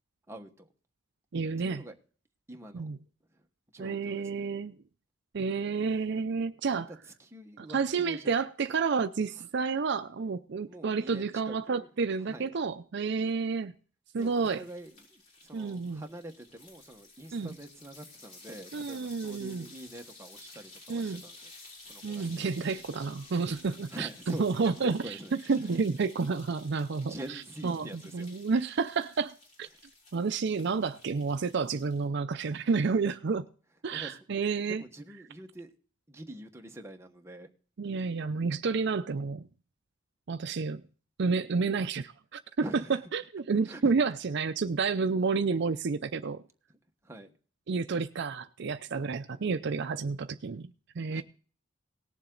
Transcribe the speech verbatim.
会うと言うね。いうのが今の状況ですね。えー、えー、じゃあ、初めて会ってからは実際はもう割と時間は経ってるんだけど、はい、えー、すごい。その離れててもそのインスタでつながってたので、うん、例えばストーリーにいいねとか押したりとかはしてたんですよ。うん、現代っ子だな。現代っ子だな。なるほど。ジェンジーってやつですよ。私、なんだっけ、もう忘れたわ、自分のなんか世代の読みだな。えー、でも自分言うてギリゆとり世代なので。いやいや、もうゆとりなんてもう私埋め埋めないけど。埋めはしないよ。ちょっとだいぶ森に盛りすぎたけど。はい。ゆとりかーってやってたぐらいだからね、ゆとりが始まった時に。へー